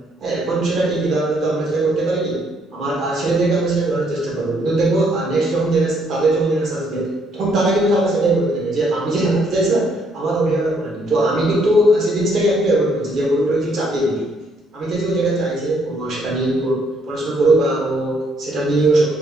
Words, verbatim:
হ্যাঁ, এখন সেটা ঠিকই, তাহলে তো আমরা যেটা করতে পারি কি, আমার আহ, ছেলেদেরকে আমরা সেটা করার চেষ্টা করবো। কিন্তু দেখবো নেক্সট যখন জেনারেশন, তাদের যখন জেনারেশন আসবে, তখন তারা কিন্তু আবার সেটাই করতে দেবে যে আমি যেটা করতে চাইছিলাম আমার অভিভাবকরা করেনি। তো আমি কিন্তু সেই জিনিসটাকে একটু অ্যাভয়েড করছি, যে ওর উপরে কিছু চাপিয়ে দিই। আমি চাইছি ও যেটা চাইছে ও সেটা নিয়ে পড়াশোনা করুক, বা ও সেটা নিয়ে